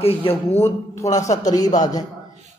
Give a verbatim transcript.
कि यहूद थोड़ा सा करीब आ जाए,